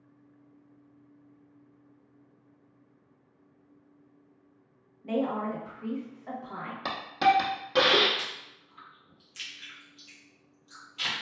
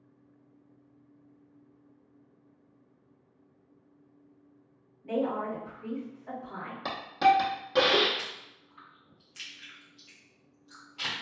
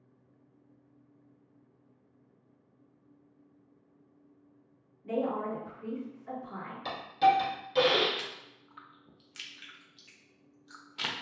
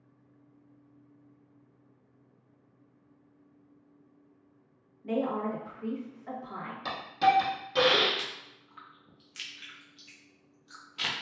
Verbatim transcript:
They are the priests of pine.